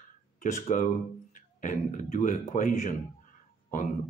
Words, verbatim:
Just go and do an equation on